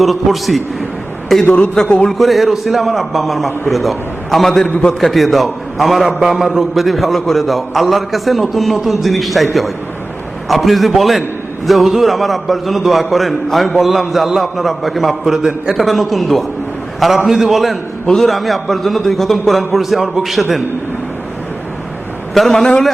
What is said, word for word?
দরুদ পড়ছি, এই দরুদটা কবুল করে এর ওসিলা আমার আব্বা আমার মাফ করে দাও, আমাদের বিপদ কাটিয়ে দাও, আমার আব্বা আমার রোগ ব্যাধি ভালো করে দাও। আল্লাহর কাছে নতুন নতুন জিনিস চাইতে হয়। আপনি যদি বলেন যে হুজুর আমার আব্বার জন্য দোয়া করেন, আমি বললাম যে আল্লাহ আপনার আব্বাকে মাফ করে দেন, এটা একটা নতুন দোয়া। আর আপনি যদি বলেন হুজুর আমি আব্বার জন্য দুই খতম কোরআন পড়েছি, আমার বকশে দেন, তার মানে হলে